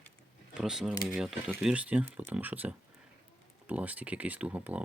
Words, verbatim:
Просверлив я тут отверстие, тому що це пластик якийсь туго